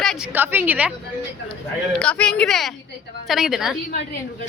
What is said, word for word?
Puttaraj coffee ಹೆಂಗಿದೆ? Coffee ಹೆಂಗಿದೆ? ಚೆನ್ನಾಗಿದೆನಾ?